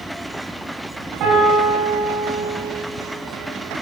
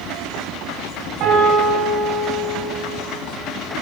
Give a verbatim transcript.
(no speech)